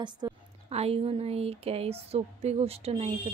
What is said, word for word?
असतं. आई होणं ही काही सोपी गोष्ट नाही.